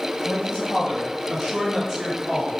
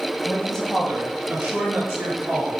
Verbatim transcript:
When his father, a sure not Sir Paul,